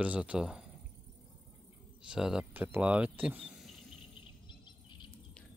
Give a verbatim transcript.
Brzo to sada preplaviti.